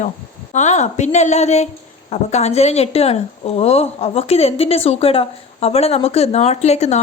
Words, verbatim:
ആ പിന്നെ അല്ലാതെ. അപ്പോൾ കാഞ്ചന ഞെട്ടുകയാണ്. ഓ അവക്കിത് എന്തിൻ്റെ സൂക്കേടാ, അവളെ നമുക്ക് നാട്ടിലേക്ക്